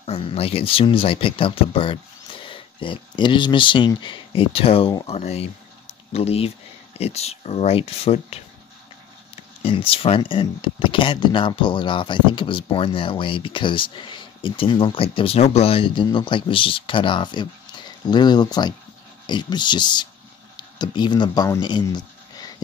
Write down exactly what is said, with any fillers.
um, like as soon as I picked up the bird, that it is missing a toe on, I believe, its right foot in its front, and the cat did not pull it off. I think it was born that way because it didn't look like there was no blood. It didn't look like it was just cut off. It literally looked like it was just the, even the bone in the